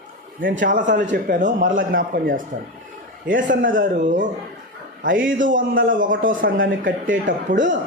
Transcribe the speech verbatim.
నేను చాలాసార్లు చెప్పాను, మరలా జ్ఞాపకం చేస్తాను. యేసన్న గారు ఐదు వందల ఒకటో సంఘాన్ని కట్టేటప్పుడు